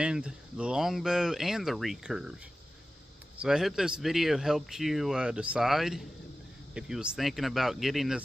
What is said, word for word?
and the longbow and the recurve. So I hope this video helped you uh, decide if you was thinking about getting this